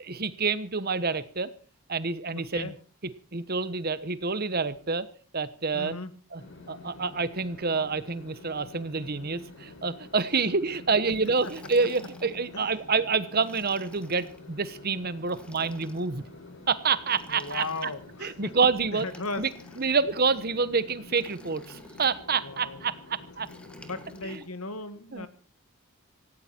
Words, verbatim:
He came to my director, and he and he said, Okay. he, he told the di- he told the director that, uh, Mhm. uh, I, I I think uh, I think mister Asim is a genius. Uh, he, uh, you know, I, I, I, I've come in order to get this team member of mine removed. Wow. Because he was, That was be- you know, because he was making fake reports. wow. But like, you know, uh,